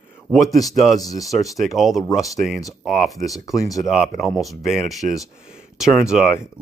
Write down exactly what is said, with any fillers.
What this does is it starts to take all the rust stains off this. It cleans it up. It almost vanishes. Turns a